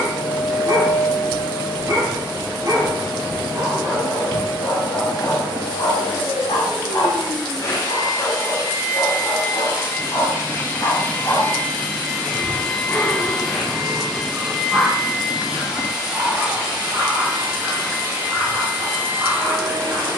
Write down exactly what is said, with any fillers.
(no speech)